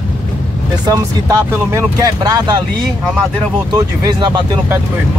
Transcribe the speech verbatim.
Pensamos que tá pelo menos quebrada ali. A madeira voltou de vez e ainda bateu no pé do meu irmão.